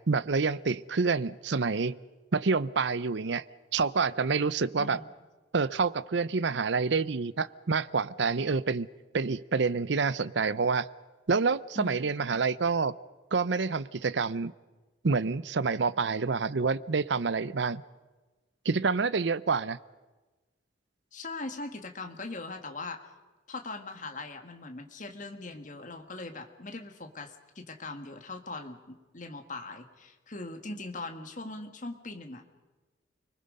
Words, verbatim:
แบบแล้วยังติดเพื่อนสมัยมัธยมปลายอยู่อย่างเงี้ยเขาก็อาจจะไม่รู้สึกว่าแบบเออเข้ากับเพื่อนที่มหาลัยได้ดีมากกว่าแต่อันนี้เออเป็นเป็นอีกประเด็นหนึ่งที่น่าสนใจเพราะว่าแล้วแล้วสมัยเรียนมหาลัยก็ก็ไม่ได้ทำกิจกรรมเหมือนสมัยม.ปลายหรือเปล่าครับหรือว่าได้ทำอะไรบ้างกิจกรรมมันน่าจะเยอะกว่านะใช่ใช่กิจกรรมก็เยอะค่ะแต่ว่าพอตอนมหาลัยอ่ะมันเหมือนมันเครียดเรื่องเรียนเยอะเราก็เลยแบบไม่ได้ไปโฟกัสกิจกรรมเยอะเท่าตอนเรียนมปลายคือจริงๆตอนช่วงช่วงปีหนึ่งอ่ะ